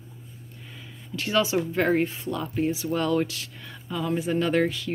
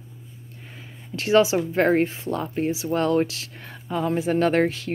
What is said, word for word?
And she's also very floppy as well, which um, is another huge